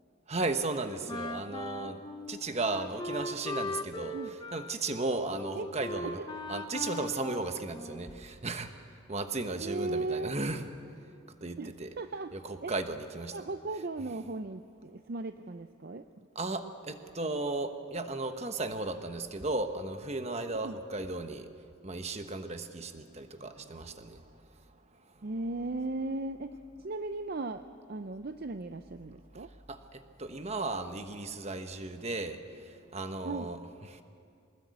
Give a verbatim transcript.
はい、そうなんですよ。あの父があの沖縄出身なんですけど、多分父もあの北海道のあ父も多分寒い方が好きなんですよね。もう暑いのは十分だみたいなこと言ってて、いや北海道に行きました。北海道の方に住まれてたんですか？あ、えっといやあの関西の方だったんですけど、あの冬の間は北海道に、まあ、いっしゅうかんぐらいスキーしに行ったりとかしてましたね。へえ。え、ちなみに今あのどちらにいらっしゃるんですか？あ、えっと今はあのイギリス在住で、あはい。の